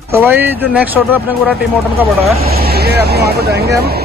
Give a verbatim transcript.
तो भाई जो नेक्स्ट ऑर्डर अपने को टीम होटल का बड़ा है, ठीक है, अभी वहाँ पर जाएंगे हम।